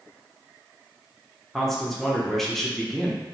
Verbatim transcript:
Constance wondered where she should begin.